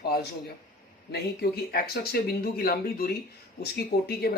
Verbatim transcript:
false हो गया नहीं, क्योंकि एक्स अक्ष से बिंदु की लंबी दूरी उसकी कोटि के